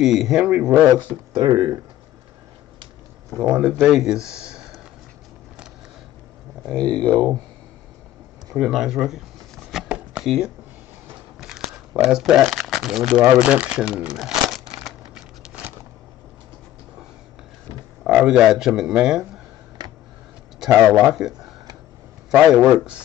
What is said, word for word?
Henry Ruggs the third. Going to Vegas. There you go. Pretty nice rookie. Key it. Last pack. Then we'll do our redemption. Alright, we got Jim McMahon, Tyler Lockett, Fireworks.